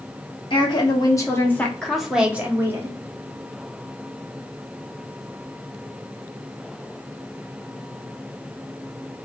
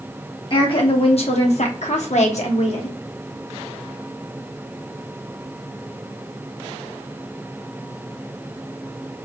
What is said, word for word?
Erica and the Wind Children sat cross-legged and waited.